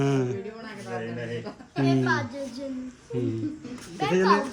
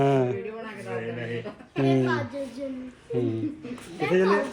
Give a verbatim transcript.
ਹਾਂ ਵੀਡੀਓ ਬਣਾ ਕੇ ਦੱਸ ਦੇ ਕਿੱਥੇ ਚੱਲੇ